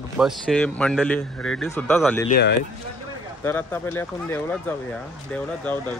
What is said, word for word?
बसची मंडळी रेडी सुद्धा झालेली आहेत. तर आता पहिले आपण देवळात जाऊया. देवळात जाऊ दर्शन